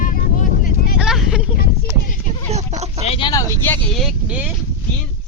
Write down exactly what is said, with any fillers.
જણા વિગ્યા કે એક બે ત્રણ